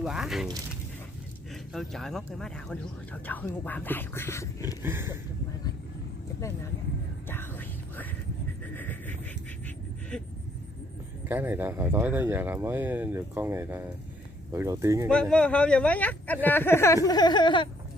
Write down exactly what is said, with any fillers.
Quả. Ừ. Ôi trời, móc cái má đào nữa. Trời trời, một bàm đây. Chụp lên nào nhé. Trời. Cái này là hồi tối tới giờ là mới được con này là bự đầu tiên. Mới, mới hôm giờ mới nhắc anh ra.